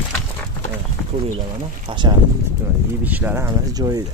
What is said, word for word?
Ko'ringlar mana, hasharni yig'ishlar hammasi joyida.